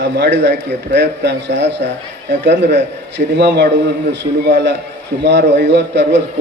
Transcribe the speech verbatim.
ಮಾಡಿದಾಕೆ ಪ್ರಯತ್ನ ಸಾಹಸ. ಯಾಕಂದ್ರೆ ಸಿನಿಮಾ ಮಾಡೋದೊಂದು ಸುಲಭ ಅಲ್ಲ. ಸುಮಾರು ಐವತ್ತು ಅರವತ್ತು